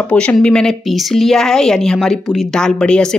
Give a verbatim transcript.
portion भी मैंने piece लिया है, यानी हमारी पूरी दाल बढ़िया से